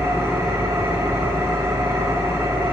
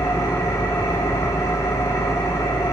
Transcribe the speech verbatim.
(no speech)